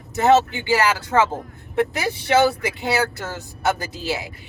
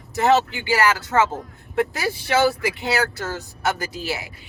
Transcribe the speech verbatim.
to help you get out of trouble. But this shows the characters of the D A.